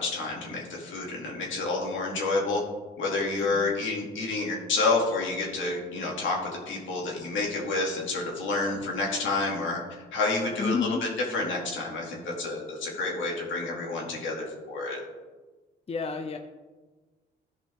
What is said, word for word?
time to make the food, and it makes it all the more enjoyable, whether you're eating eating it yourself or you get to, you know, talk with the people that you make it with and sort of learn for next time or how you would do it a little Mhm. bit different next time. I think that's a that's a great way to bring everyone together for it. Yeah, yeah.